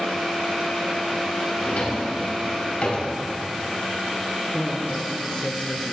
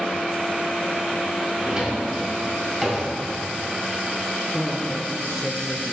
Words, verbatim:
Thank you.